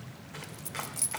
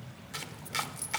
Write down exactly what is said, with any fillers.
(no speech)